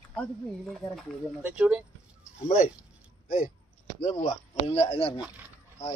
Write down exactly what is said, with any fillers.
നമ്മളെ ഏ ഇത് പോവാ ഇറങ്ങാം.